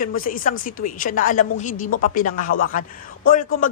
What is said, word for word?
mo sa isang situation na alam mong hindi mo pa pinangahawakan, or kung mag